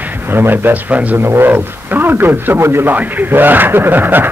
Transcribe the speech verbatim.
One of my best friends in the world. Oh, good. Someone you like. Yeah.